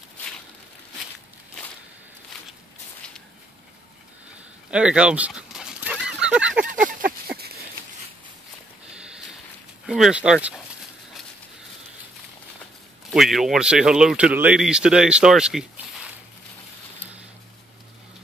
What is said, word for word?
There he comes. Come here, Starsky. Well, you don't want to say hello to the ladies today, Starsky?